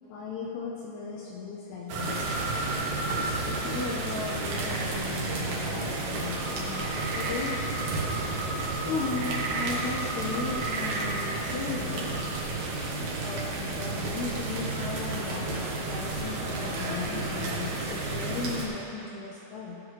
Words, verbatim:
I heard similar stories like this. Speaking about A I today, hmm, I have believed in it and uh, many believe how that rising of government is really important to us all.